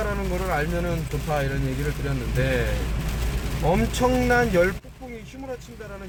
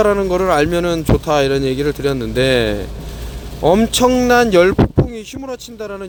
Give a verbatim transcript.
라는 거를 알면은 좋다 이런 얘기를 드렸는데, 엄청난 열폭풍이 휘몰아친다라는